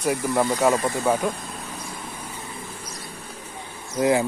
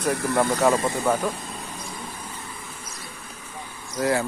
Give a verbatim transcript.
एकदम राम्रो कालो पत्रे बाटो।